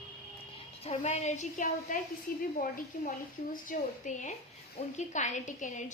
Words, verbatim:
thermal energy क्या होता है, किसी भी बॉडी के मॉलिक्यूल्स जो होते हैं उनकी काइनेटिक एनर्जी